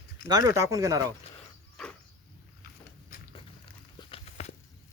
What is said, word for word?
गांडूळ टाकून घेणार आहोत.